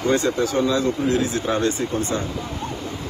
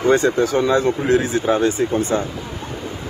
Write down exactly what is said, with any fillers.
Oui, ces personnes-là, ils ont pris le risque de traverser comme ça.